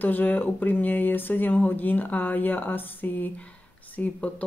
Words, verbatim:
Pretože úprimne je sedem hodín a ja asi si potom